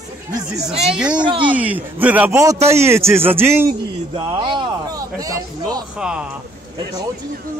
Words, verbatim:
Вы здесь за деньги. Вы работаете за деньги. Да. Это плохо. Это очень плохо.